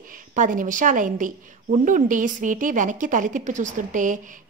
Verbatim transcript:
పది నిమిషాలైంది. ఉండుండి స్వీటీ వెనక్కి తల తిప్పి చూస్తుంటే